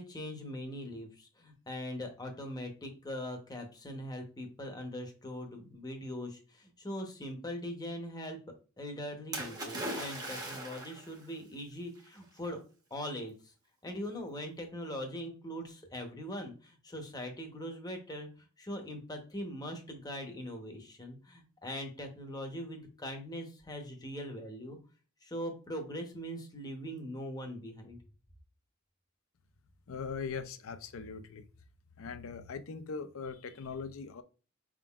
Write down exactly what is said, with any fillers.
change many lives, and automatic uh, caption help people understood videos, so simple design help elderly users, and technology should be easy for all ages. And you know, when technology includes everyone, society grows better, so empathy must guide innovation, and technology with kindness has real value, so progress means leaving no one behind. Uh, yes, absolutely. And uh, I think uh, uh, technology